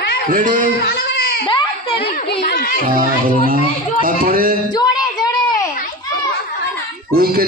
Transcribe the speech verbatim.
ready তারপরে জোরে জোরে উইকেট